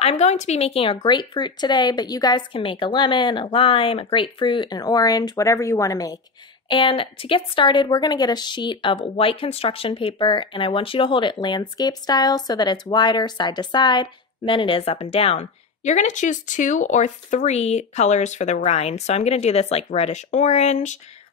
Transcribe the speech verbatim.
I'm going to be making a grapefruit today, but you guys can make a lemon, a lime, a grapefruit, an orange, whatever you want to make. And to get started, we're going to get a sheet of white construction paper, and I want you to hold it landscape style so that it's wider side to side than it is up and down. You're going to choose two or three colors for the rind. So I'm going to do this like reddish orange,